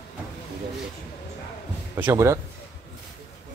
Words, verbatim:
Почем буряк?